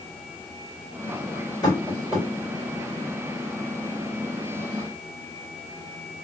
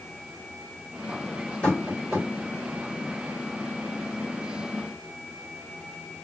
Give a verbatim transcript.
(no speech)